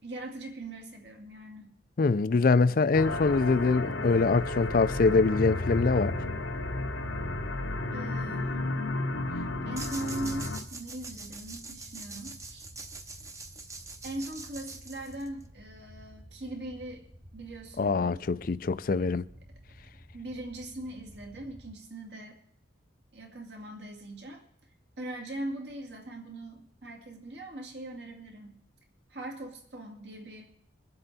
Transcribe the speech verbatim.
Yaratıcı filmleri seviyorum yani. Hmm, güzel. Mesela en son izlediğin öyle aksiyon tavsiye edebileceğin film ne var? Ee, en son ne izledim düşünüyorum. En son klasiklerden e, Kill Bill'i biliyorsundur. Aa, çok iyi, çok severim. Birincisini izledim. İkincisini de yakın zamanda izleyeceğim. Önereceğim bu değil zaten bunu herkes biliyor ama şeyi önerebilirim. Heart of Stone diye bir